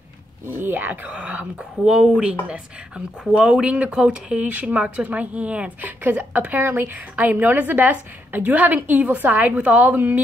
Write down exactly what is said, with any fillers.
Yeah, I'm quoting this. I'm quoting the quotation marks with my hands. Because apparently, I am known as the best. I do have an evil side with all the